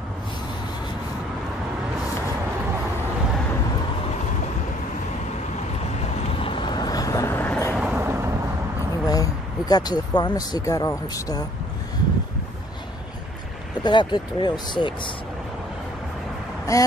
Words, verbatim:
Anyway, we got to the pharmacy, got all her stuff. But after three oh six.